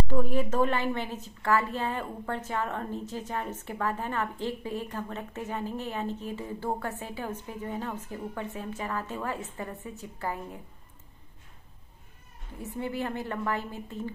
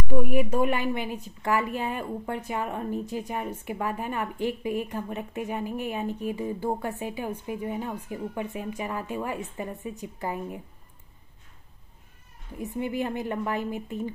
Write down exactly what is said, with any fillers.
तो ये दो लाइन मैंने चिपका लिया है, ऊपर चार और नीचे चार। इसके बाद है ना अब एक पे एक हम रखते जाएंगे, यानी कि ये दो का सेट है उस पर जो है ना उसके ऊपर से हम चढ़ाते हुआ इस तरह से चिपकाएंगे। तो इसमें भी हमें लंबाई में तीन